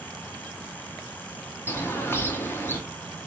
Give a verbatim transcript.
(no speech)